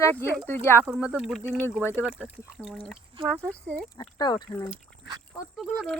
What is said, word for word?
রাখি তুই যে আপুর মতো বুদ্ধি নিয়ে ঘুমাইতে পারতাছিস মনে হচ্ছে মাছ আসছে একটা ওঠে নাই কতগুলো ধরে